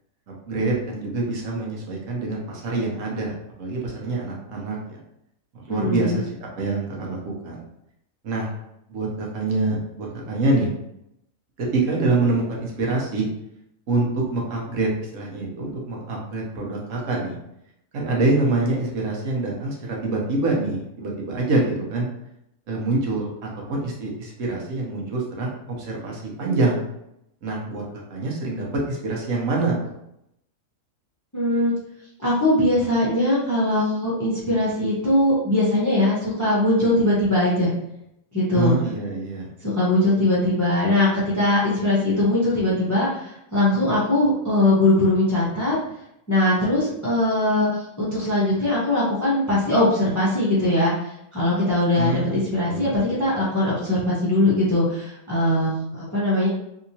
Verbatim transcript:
upgrade dan juga bisa menyesuaikan dengan pasar yang ada, apalagi pasarnya anak-anak ya. Luar biasa Mhm. sih apa yang Kakak lakukan. Nah, buat Kakaknya buat Kakaknya nih, ketika dalam menemukan inspirasi untuk meng-upgrade istilahnya itu, untuk meng-upgrade produk Kakak nih, kan ada yang namanya inspirasi yang datang secara tiba-tiba nih, tiba-tiba aja gitu kan, eee, muncul ataupun isti inspirasi yang muncul setelah observasi panjang. Nah, buat Kakaknya sering dapat inspirasi yang mana tuh? Mmm, aku biasanya kalau inspirasi itu biasanya ya suka muncul tiba-tiba aja gitu, Oh, iya iya. suka muncul tiba-tiba. Nah, ketika inspirasi itu muncul tiba-tiba, langsung aku, eee, buru-buru mencatat. Nah, terus, eee, untuk selanjutnya aku lakukan pasti observasi gitu ya. Kalau kita udah dapet Oh, inspirasi, ya gitu. pasti kita lakukan observasi dulu gitu, eee, apa namanya